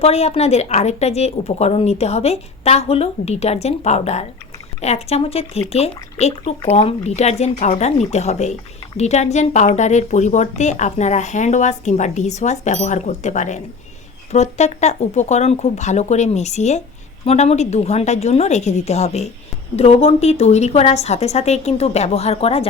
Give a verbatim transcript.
পরে আপনাদের আরেকটা যে উপকরণ নিতে হবে তা হলো ডিটারজেন্ট পাউডার। এক চামচের থেকে একটু কম ডিটারজেন্ট পাউডার নিতে হবে। ডিটারজেন্ট পাউডারের পরিবর্তে আপনারা হ্যান্ড ওয়াশ কিংবা ডিশ ওয়াশ ব্যবহার করতে পারেন। প্রত্যেকটা উপকরণ খুব ভালো করে মিশিয়ে মোটামুটি দু ঘন্টার জন্য রেখে দিতে হবে। দ্রবণটি তৈরি করার সাথে সাথে কিন্তু ব্যবহার করা